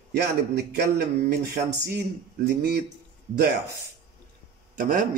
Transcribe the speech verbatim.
يعني بنتكلم من خمسين ل مية ضعف. تمام؟